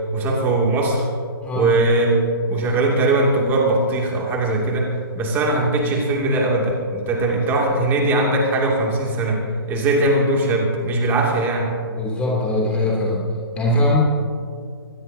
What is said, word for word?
وسافروا مصر و... اه وشغالين تقريبا تجار بطيخ او حاجه زي كده. بس انا ما حبيتش الفيلم ده ابدا. انت انت أنت واحد هنيدي عندك حاجه و50 سنه، ازاي تعمل دور شاب؟ مش بالعافيه يعني. بالظبط، اه دي حقيقة فعلا يعني فاهم.